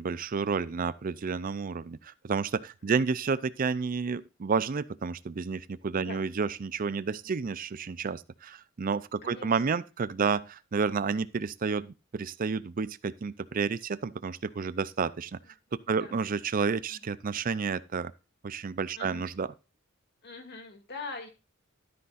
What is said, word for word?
большую роль на определенном уровне. Потому что деньги все-таки они важны, потому что без них никуда не Да. уйдешь, ничего не достигнешь очень часто. Но в какой-то Конечно. момент, когда, наверно, они перестает перестают быть каким-то приоритетом, потому что их уже достаточно, тут, наверно, Мгм. уже Мгм. человеческие отношения- это очень большая Мгм. нужда. Мгм. Да, и